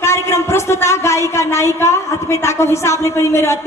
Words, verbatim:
कार्यक्रम प्रस्तुता गायिका नायिका आत्मीयताको हिसाबले पनि मेरो